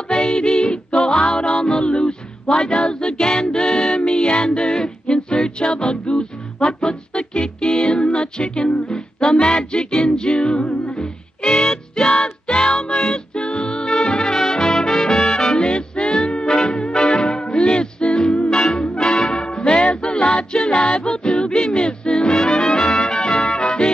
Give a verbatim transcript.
baby, go out on the loose. Why does the gander meander in search of a goose? What puts the kick in the chicken, the magic in June? It's just Elmer's tune. Listen, listen, there's a lot you're liable to be missing.